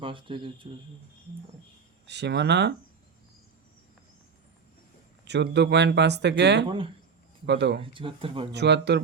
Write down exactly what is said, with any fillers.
পাঁচ থেকে সীমানা চোদ্দ পয়েন্ট পাঁচ থেকে কত চুয়াত্তর